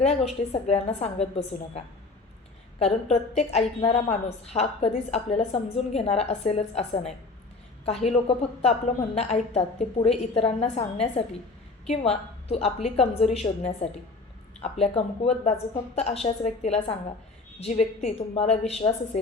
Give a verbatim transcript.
सगळ्या गोष्टी सगळ्यांना सांगत बसू नका, कारण प्रत्येक ऐकणारा माणूस हा कधीच आपल्याला समजून घेणारा असेलच असं नाही. काही लोक फक्त आपलं म्हणणं ऐकतात ते पुढे इतरांना सांगण्यासाठी किंवा तू आपली कमजोरी शोधण्यासाठी. आपल्या कमकुवत बाजू फक्त अशाच व्यक्तीला सांगा जी व्यक्ती तुम्हाला विश्वास असेल